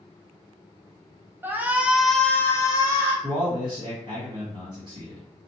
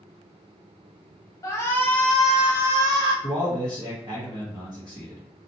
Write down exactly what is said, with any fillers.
Through all this, Ag- Agamemnon succeeded.